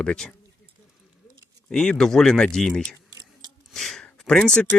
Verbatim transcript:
І доволі надійний. В принципі,